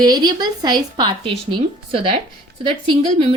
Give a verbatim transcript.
variable size partitioning so that so that single memory